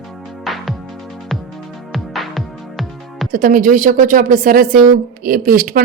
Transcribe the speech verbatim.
તો તમે જોઈ શકો છો આપણે સરસ એવું એ પેસ્ટ પણ